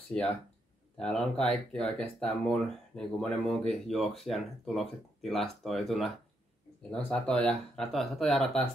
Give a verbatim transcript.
Ja täällä on kaikki oikeastaan mun, niin kuin monen muunkin juoksijan tulokset tilastoituna. Siinä on satoja, ratoja, satoja ratasta.